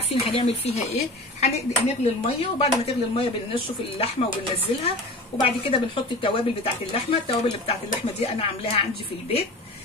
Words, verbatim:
عارفين هنعمل فيها ايه؟ هنغلي الميه، وبعد ما تغلي الميه بنشف اللحمه وبننزلها، وبعد كده بنحط التوابل بتاعت اللحمه. التوابل بتاعت اللحمه دي انا عاملاها عندي في البيت،